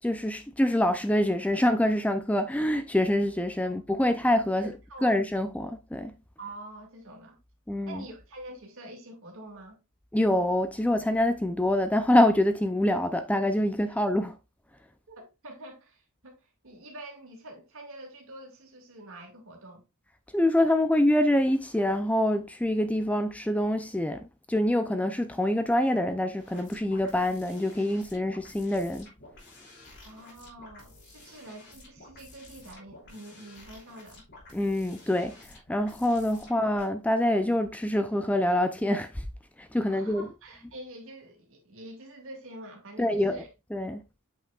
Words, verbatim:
就是就是老师跟学生，上课是上课，学生是学生，不会太和个人生活。对，哦，这种的。那你嗯，有参加学校的一些活动吗？有，其实我参加的挺多的，但后来我觉得挺无聊的，大概就一个套路。你一般你参参加的最多的次数是哪一个活动？就是说他们会约着一起，然后去一个地方吃东西。就你有可能是同一个专业的人，但是可能不是一个班的，你就可以因此认识新的人。哦，就是来自于世界各地来你们你们班上的。嗯，对。然后的话，大家也就吃吃喝喝聊聊天，就可能就也也就是也就是这些嘛，反正对有就是对